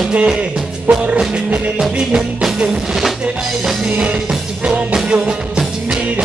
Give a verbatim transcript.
Porque tiene movimiento que te baila así como yo. Mira